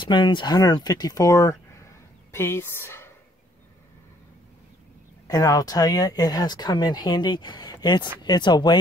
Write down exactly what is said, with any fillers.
one hundred fifty-four piece, and I'll tell you, it has come in handy. It's it's a way